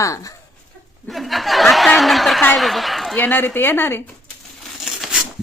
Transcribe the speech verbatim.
आता नंतर काय बाबा येणार आहे ते येणार आहे.